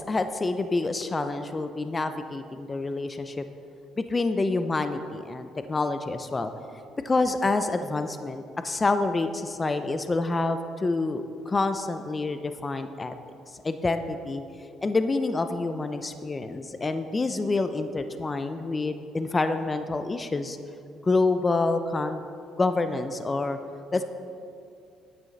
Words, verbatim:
I'd say the biggest challenge will be navigating the relationship between the humanity and technology as well. Because as advancement accelerates, societies will have to constantly redefine ethics, identity, and the meaning of human experience. And these will intertwine with environmental issues, global con- governance, or let's